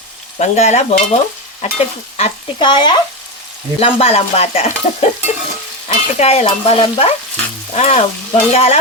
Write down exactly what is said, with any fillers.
బంగాళ బోబం అట్టి అట్టికాయ లంబా లంబాట అట్టికాయ లంబా లంబా బంగాళ